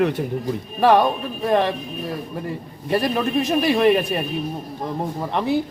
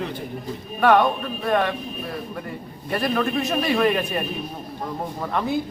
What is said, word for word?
না ওটা মানে গ্যাজেট নোটিফিকেশনটাই হয়ে গেছে আর কি মহকুমার। আমি